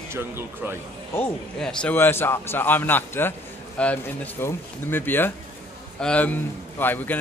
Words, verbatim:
Jungle Craven. Oh, yeah. So, uh, so, so I'm an actor um, in this film, Namibia. Um, right, we're going to